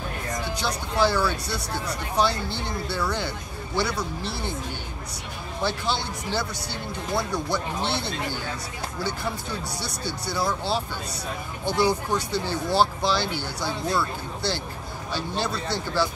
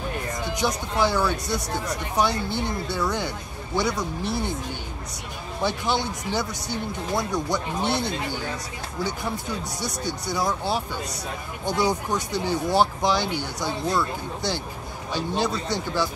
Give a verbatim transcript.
to justify our existence, to find meaning therein, whatever meaning means. My colleagues never seeming to wonder what meaning means when it comes to existence in our office. Although, of course, they may walk by me as I work and think. I never think about